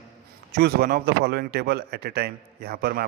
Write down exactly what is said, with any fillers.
Choose one of the following table eight A time. यहाँ पर मैं